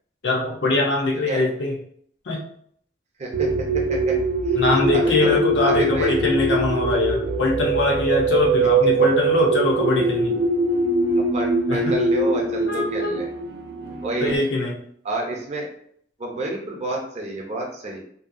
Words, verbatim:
यार बढ़िया नाम दिख रही है इसके। नाम देख के मेरे को तो आगे कबड्डी खेलने का मन हो रहा है यार। पलटन बोला कि यार चलो फिर अपनी पलटन लो, चलो कबड्डी खेलनी। अपन पलटन लियो और चल दो खेलने। वही। सही है कि नहीं? और इसमें वो बिल्कुल बहुत सही है, बहुत सही।